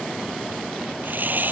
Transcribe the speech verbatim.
(no speech)